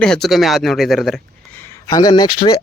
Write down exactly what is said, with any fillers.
ಹೆಚ್ಚು ಕಮ್ಮಿ ಆದ ನೋಡಿರಿ ಇದ್ರದ್ದು ರೀ. ಹಂಗೆ ನೆಕ್ಸ್ಟ್ ರೀ